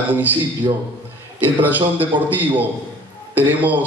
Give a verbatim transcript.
municipio, el playón deportivo, tenemos